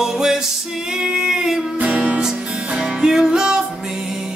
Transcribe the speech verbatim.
always seems you love me.